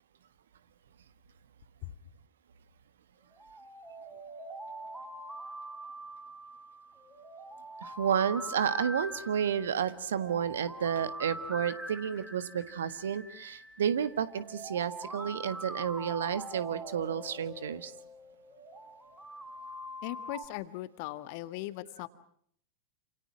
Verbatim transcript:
Once, uh, I once waved at someone at the airport thinking it was my cousin. They waved back enthusiastically, and then I realized they were total strangers. Airports are brutal. I wave at some